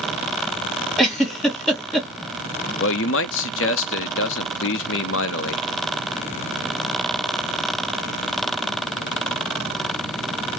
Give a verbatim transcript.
Well, you might suggest that it doesn't please me mightily.